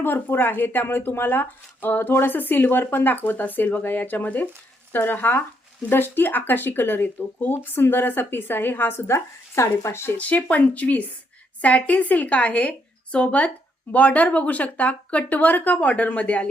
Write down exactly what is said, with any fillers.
भरपूर आहे, त्यामुळे तुम्हाला थोडंसं सिल्वर पण दाखवत असेल बघा याच्यामध्ये. तर हा डस्टी आकाशी कलर येतो, खूप सुंदर असा पीस आहे. हा सुद्धा साडेपाचशे पंचवीस सॅटिन सिल्क आहे. सोबत बॉर्डर बघू शकता, कटवर्क बॉर्डर मध्ये आली.